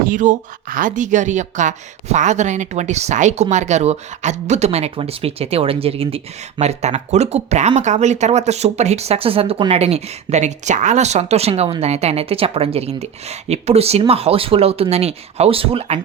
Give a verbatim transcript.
Hero ఆది గారి యొక్క ఫాదర్ అయినటువంటి సాయి కుమార్ గారు అద్భుతమైనటువంటి స్పీచ్ అయితే ఇవ్వడం జరిగింది. మరి తన కొడుకు ప్రేమ కావాలి తర్వాత సూపర్ హిట్ సక్సెస్ అందుకున్నాడని దానికి చాలా సంతోషంగా ఉందని అయితే ఆయన అయితే చెప్పడం జరిగింది. ఇప్పుడు సినిమా హౌస్ఫుల్ అవుతుందని, హౌస్ఫుల్ అంటే